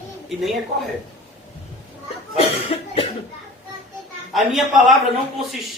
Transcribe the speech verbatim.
E nem é correto. A minha palavra não consiste